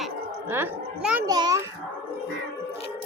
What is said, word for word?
Hah? Nerede?